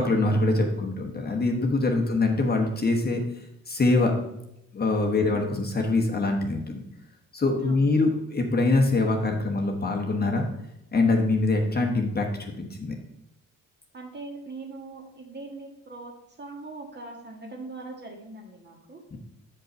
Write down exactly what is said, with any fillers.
ఒకళ్ళున్నవాళ్ళు కూడా చెప్పుకుంటూ ఉంటారు. అది ఎందుకు జరుగుతుందంటే వాళ్ళు చేసే సేవ ఆహ్, వేరే వాళ్ళ కోసం సర్వీస్ అలాంటిది ఉంటుంది. సో, అవును. మీరు ఎప్పుడైనా సేవా కార్యక్రమాల్లో పాల్గొన్నారా? అండ్ అది మీ మీద ఎట్లాంటి ఇంపాక్ట్ చూపించింది? అంటే నేను దీన్ని ప్రోత్సాహం ఒక సంఘటన ద్వారా జరిగిందండి నాకు.